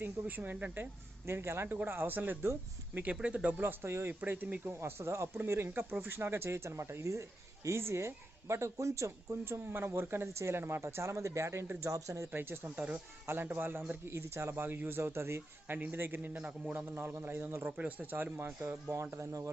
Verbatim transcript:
ఇంకో విషయం ఏంటంటే దీనికి ఎలాంటి కూడా అవసరం లేదు. మీకు ఎప్పుడైతే డబ్బులు వస్తాయో ఎప్పుడైతే మీకు వస్తుందో అప్పుడు మీరు ఇంకా ప్రొఫెషనల్గా చేయొచ్చు అనమాట. ఇది ఈజీయే, బట్ కొంచెం కొంచెం మనం వర్క్ అనేది చేయాలన్నమాట. చాలామంది డేటా ఎంట్రీ జాబ్స్ అనేది ట్రై చేస్తుంటారు. అలాంటి వాళ్ళందరికీ ఇది చాలా బాగా యూజ్ అవుతుంది. అండ్ ఇంటి దగ్గర నిండా నాకు మూడు వందలు నాలుగు వందలు ఐదు వందల రూపాయలు వస్తే చాలు మాకు బాగుంటుంది అన్న